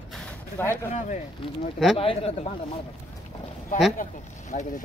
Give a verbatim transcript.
बाहेर करणार आहे बाहेर करतो बाहेर करतो